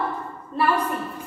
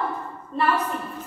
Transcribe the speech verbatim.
Now see.